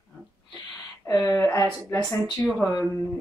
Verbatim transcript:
Euh, la ceinture euh,